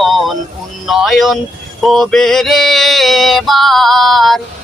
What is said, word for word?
উন্নয়ন হবে রে বার।